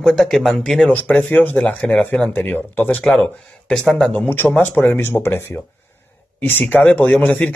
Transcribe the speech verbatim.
cuenta que mantiene los precios de la generación anterior. Entonces, claro, te están dando mucho más por el mismo precio. Y si cabe, podríamos decir